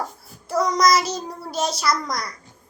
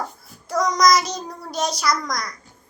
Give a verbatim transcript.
তোমারই নূরে শামা।